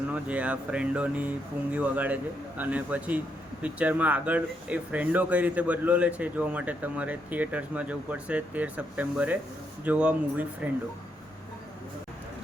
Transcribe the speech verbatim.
જે આ ફ્રેન્ડોની પૂંગી વગાડે છે અને પછી પિક્ચરમાં આગળ એ ફ્રેન્ડો કઈ રીતે બદલો લે છે જોવા માટે તમારે થિયેટર્સમાં જવું પડશે તેર સપ્ટેમ્બરે જોવા મૂવી ફ્રેન્ડો.